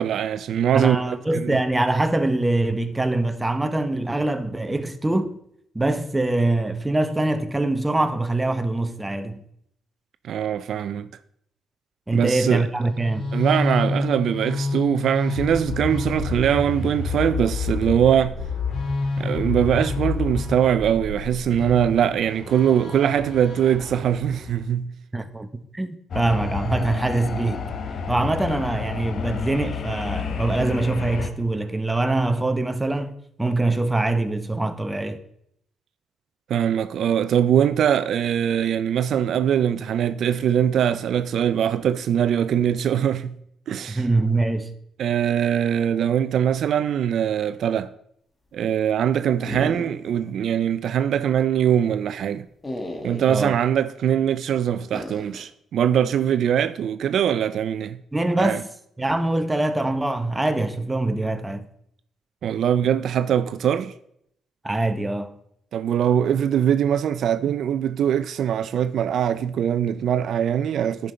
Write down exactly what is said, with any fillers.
لا يعني معظم انا الوقت بص كده. يعني على حسب اللي بيتكلم، بس عامة الاغلب اكس اتنين. بس آه، في ناس تانية بتتكلم بسرعة فبخليها واحد ونص عادي. اه فاهمك. انت ايه بس بتعمل على كام؟ لا انا على الاغلب بيبقى اكس اتنين، وفعلا في ناس بتتكلم بسرعه تخليها واحد فاصلة خمسة، بس اللي هو مببقاش برضو مستوعب قوي، بحس ان انا لا يعني كله كل حياتي بقت اتنين اكس حرفيا. فاهمك عامة، حاسس بيك. هو عامة أنا يعني بتزنق فببقى لازم أشوفها إكس اتنين، لكن لو أنا فاضي مثلا ممكن أشوفها عادي بالسرعة الطبيعية. فاهمك اه. طب وانت آه، يعني مثلا قبل الامتحانات، افرض انت اسالك سؤال بقى، احطك سيناريو كأني اتش ار. ماشي. آه، لو انت مثلا آه، بتاع ده آه، عندك امتحان و- يعني امتحان ده كمان يوم ولا حاجة، وانت مثلا اه، عندك اتنين ميكشرز ما فتحتهمش، برضه هتشوف فيديوهات وكده ولا هتعمل ايه؟ اتنين عادي. بس يا عم، قول تلاتة أربعة عادي، هشوف لهم فيديوهات عادي. والله بجد حتى لو كتار. عادي اه. طب ولو افرض الفيديو مثلا ساعتين، نقول بالتو اكس مع شوية مرقعة، اكيد كلنا بنتمرقع يعني، هتخش